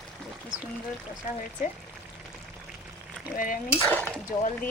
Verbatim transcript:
কি সুন্দর কষা হয়েছে। এবারে আমি জল দিয়ে